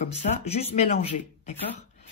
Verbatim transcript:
comme ça, juste mélanger, d'accord?